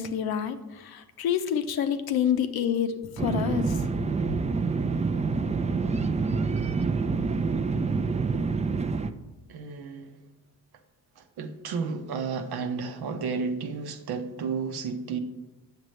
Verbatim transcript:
Right? Trees literally clean the air for us. True, uh, and uh, they reduce the to city